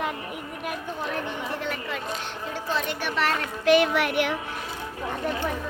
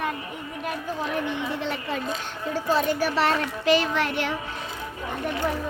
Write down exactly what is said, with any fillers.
ഇതിനകത്ത് കുറേ വീടുകളൊക്കെ ഉണ്ട്. ഇവിടെ കുറേ ബാർ എപ്പോഴും വരും. അതേപോലെ